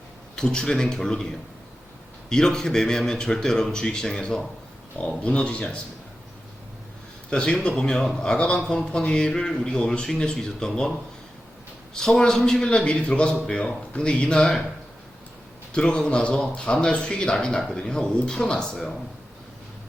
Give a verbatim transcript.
도출해낸 결론이에요. 이렇게 매매하면 절대 여러분 주식시장에서 어, 무너지지 않습니다. 자, 지금도 보면 아가방 컴퍼니를 우리가 오늘 수익 낼 수 있었던 건 사월 삼십일날 미리 들어가서 그래요. 근데 이날 들어가고 나서 다음날 수익이 나긴 났거든요. 한 오 퍼센트 났어요.